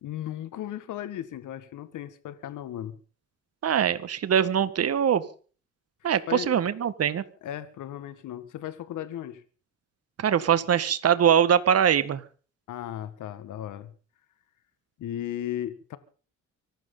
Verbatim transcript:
Nunca ouvi falar disso, então acho que não tem esse pra cá não, mano. Ah, eu acho que deve não ter ou é, Mas, possivelmente não tem, né. é, provavelmente não. Você faz faculdade onde? Cara, eu faço na Estadual da Paraíba. Ah, tá, da hora. E tá